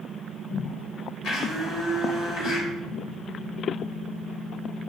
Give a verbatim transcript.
(no speech)